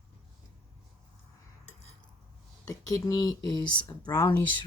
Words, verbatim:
The kidney is a brownish